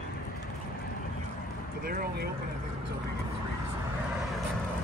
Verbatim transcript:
But they're only open, I think, until maybe three.